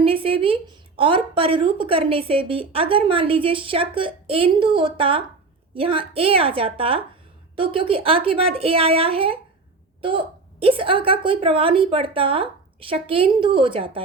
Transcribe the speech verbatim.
करने से भी और पररूप करने से भी, अगर मान लीजिए शक इंदु होता, यहाँ ए आ जाता, तो क्योंकि अ के बाद ए आया है तो इस अ का कोई प्रभाव नहीं पड़ता, शकेंदु हो जाता